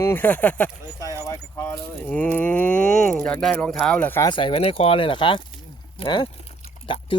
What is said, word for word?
เลยใส่เอาไว้กับคอเลยอืมอยากได้รองเท้าเหรอคะใส่ไว้ในคอเลยเหรอคะนะ